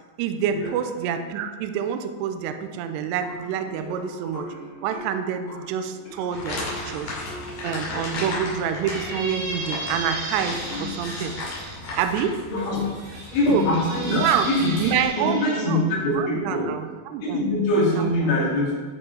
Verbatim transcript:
If they post their pic- if they want to post their picture and they like like their body so much, why can't they just store their pictures um, on Google Drive, maybe somewhere hidden, an archive or something? Abby? Oh, now my own. Oh, calm down now. Calm if down. the picture is something that is going to